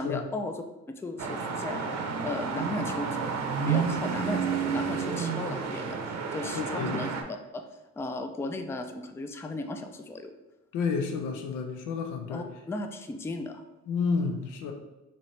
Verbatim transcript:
强调哦，我说没错，是在呃南半球走比较靠南半球，南半球赤道那边的，就时差可能呃呃国内呢，可能就差个两个小时左右。对，是的，是的，你说的很对。哦，那挺近的。嗯，是。